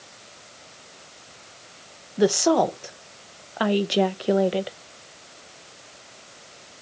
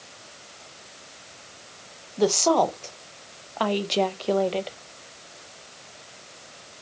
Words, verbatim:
"The salt!" I ejaculated.